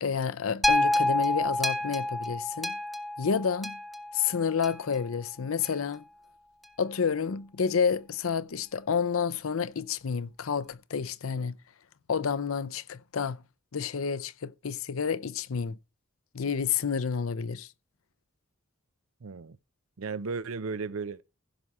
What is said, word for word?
Eee, yani, ö önce kademeli bir azaltma yapabilirsin ya da sınırlar koyabilirsin. Mesela atıyorum gece saat işte ondan sonra içmeyeyim. Kalkıp da işte hani odamdan çıkıp da dışarıya çıkıp bir sigara içmeyeyim gibi bir sınırın olabilir. Hmm. Yani böyle böyle böyle